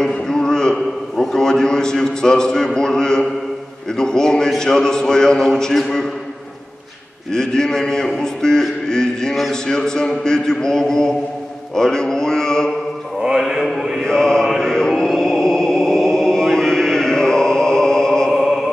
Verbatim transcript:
Дюже руководилось их в Царствие Божие, и духовные чада своя, научив их, едиными усты и единым сердцем пейте Богу. Аллилуйя! Аллилуйя! Аллилуйя!